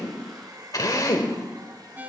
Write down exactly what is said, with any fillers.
(no speech)